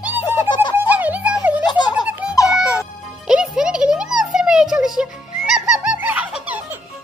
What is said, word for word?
Elis abla yine seni gıdıklayacağım. Elis senin elini mi ısırmaya çalışıyor?